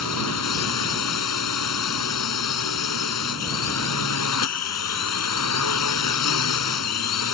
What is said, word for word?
(no speech)